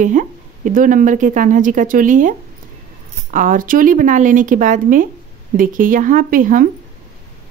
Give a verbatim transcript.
हैं। ये दो नंबर के कान्हा जी का चोली है। और चोली बना लेने के बाद में देखिए यहाँ पे हम